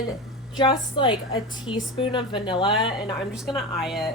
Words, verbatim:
just like a teaspoon of vanilla, and I'm just gonna eye it.